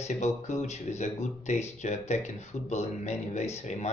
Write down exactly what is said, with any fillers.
flexible coach with a good taste to attack in football in many ways reminds